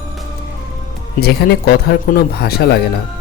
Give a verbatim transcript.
যেখানে কথার কোনো ভাষা লাগে না,